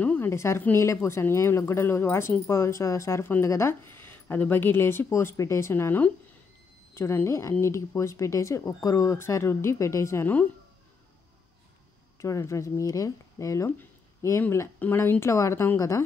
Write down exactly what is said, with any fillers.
అంటే సర్ఫ్ నీళ్ళే పోసాను, ఏం గుడ్డలో వాషింగ్ సర్ఫ్ ఉంది కదా అది బకెట్లో వేసి పోసి పెట్టేసినాను. చూడండి అన్నిటికీ పోసి పెట్టేసి ఒక్కరు ఒకసారి రుద్ది పెట్టేశాను. చూడండి ఫ్రెండ్స్ మీరే లైవ్లో ఏం మనం ఇంట్లో వాడతాం కదా